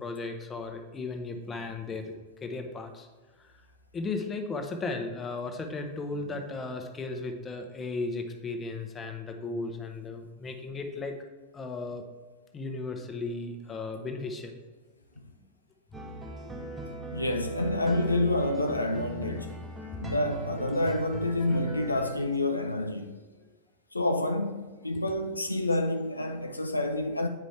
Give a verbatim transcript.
projects, or even a plan their career paths. It is like versatile uh, versatile tool that uh, scales with uh, age, experience, and the goals, and uh, making it like uh, universally uh, beneficial. Yes, and I will tell you another advantage. The another advantage is multitasking your energy. So often, people see learning and exercising as